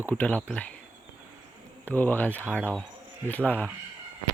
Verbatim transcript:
कुठं लापलाय तो बघा झाड आहो दिसला का.